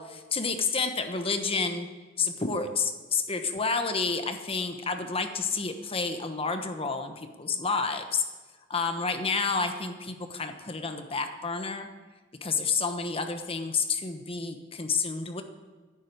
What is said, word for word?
to the extent that religion supports spirituality, I think I would like to see it play a larger role in people's lives. Um, right now, I think people kind of put it on the back burner because there's so many other things to be consumed with.